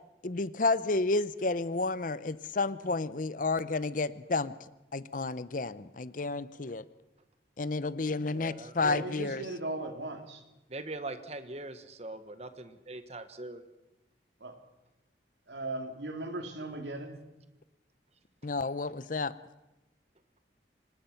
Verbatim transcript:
because it is getting warmer, at some point we are going to get dumped on again. I guarantee it. And it'll be in the next five years. Did it all at once. Maybe in like ten years or so, but nothing anytime soon. Well, um, you remember Snowmageddon? No, what was that?